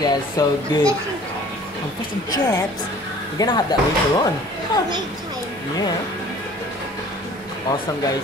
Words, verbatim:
Yeah, so good. And for some chips, we're gonna have that later on. Oh, night time. Yeah. Awesome, guys.